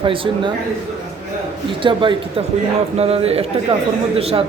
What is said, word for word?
পাইছেন না ইটা বাই কিতা হইম আপনারা একটা কাপড়ের মধ্যে সাত